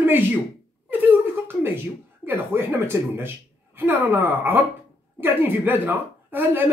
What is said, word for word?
ما يجيو مثلا بكل قبل ما يجيو قال اخويا حنا ما تسالوناش، حنا رانا عرب قاعدين في بلادنا.